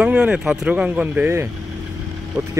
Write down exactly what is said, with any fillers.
장면에 다 들어간 건데 어떻게